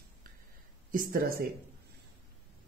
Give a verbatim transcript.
इस तरह से